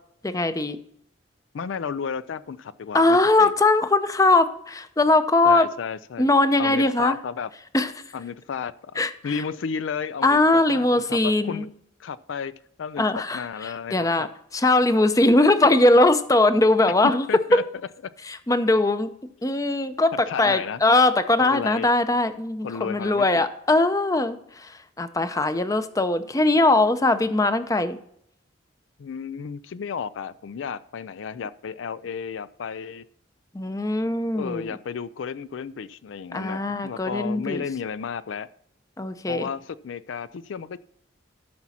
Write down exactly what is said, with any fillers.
ยังไงดีไม่ไม่เรารวยเราจ้างคนขับดีกอ่าว่าไม่ต้องไปเราจ้างคนขับแล้วเราก็ใช่ใช่ใช่นอนยังเอาเงินฟาไงดีคะดเขาแบบเอาเงินฟาดลีมูซีนเลยเอาอ่าเงินตบหลิมูซีน้าคนขับแบบนคุณขับไปแล้วเอาเออเงินตบหน้าแล้วให้เดี๋ยวนะคนขับ เช่าลิมูซีนเพื่อไปเยลโลว์สโตนดูแบบว่า มันดูอืมก็แปลกขาดขาหน่อยนะๆเออแต่ก็ได้คนรวยนะได้ได้อืมคนคนมันรวยมารวยอ่ะ เอออ่ะไปหาเยลโลว์สโตนแค่นี้หรออุตส่าห์บินมาตั้งไกลอืมคิดไม่ออกอ่ะผมอยากไปไหนอ่ะอยากไป แอล เอ อลเออยากไปอืเอออยากไปมดู Golden Golden Bridge อะไรอย่างอ่านั้นน่ะแล้วก็โกลเด้นบริดจ์ไม่ได้มีอะไรมากแล้วโอเคเพราะว่ารู้สึกอเมริกาที่เที่ยวมันก็